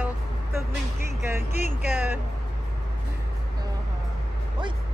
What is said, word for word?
Tutlin kinker, kinker.